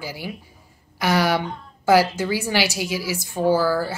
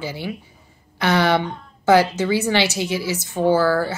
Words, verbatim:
getting. Um, but the reason I take it is for